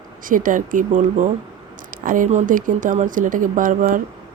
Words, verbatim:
সেটা আর কি বলবো। আর এর মধ্যে কিন্তু আমার ছেলেটাকে বারবার